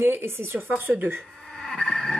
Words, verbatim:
et c'est sur force deux.